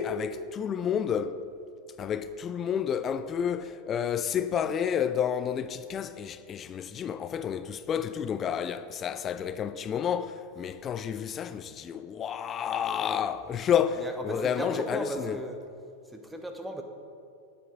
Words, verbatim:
avec tout le monde, avec tout le monde un peu euh, séparé dans, dans des petites cases. Et je, et je me suis dit, mais en fait, on est tous potes et tout. Donc, ah, y a, ça, ça a duré qu'un petit moment. Mais quand j'ai vu ça, je me suis dit, waouh! Genre, en fait, vraiment, j'ai halluciné. C'est très perturbant.